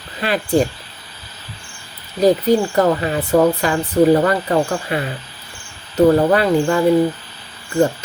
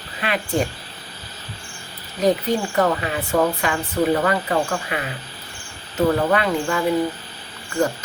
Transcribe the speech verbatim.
ห้าเจ็ดเลขวิ่นเก้าหาสองสามศูนย์ระว่างเก้ากับหาตัวระว่างนี่ว่าเป็นเกือบ